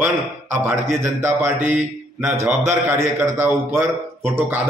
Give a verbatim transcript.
પણ આ ભારતીય જનતા પાર્ટીના જવાબદાર કાર્યકર્તાઓ ઉપર ખોટો કાદવ